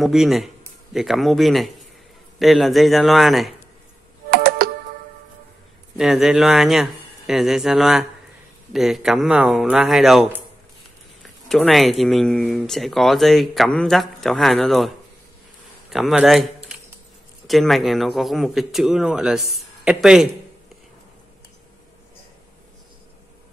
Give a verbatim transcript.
Mobin này, để cắm mobin này. Đây là dây ra loa này. Đây là dây loa nha. Đây là dây ra loa để cắm vào loa hai đầu. Chỗ này thì mình sẽ có dây cắm rắc cháu Hàn nó rồi. Cắm vào đây. Trên mạch này nó có một cái chữ nó gọi là ét pê.